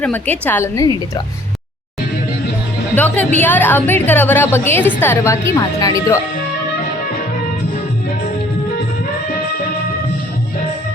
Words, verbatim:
ಕ್ರಮಕ್ಕೆ ಚಾಲನೆ ನೀಡಿದರು. ಡಾಕ್ಟರ್ ಬಿ ಆರ್ ಅಂಬೇಡ್ಕರ್ ಅವರ ಬಗ್ಗೆ ವಿಸ್ತಾರವಾಗಿ ಮಾತನಾಡಿದರು.